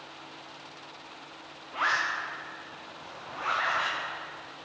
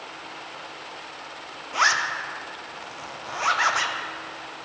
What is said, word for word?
(no speech)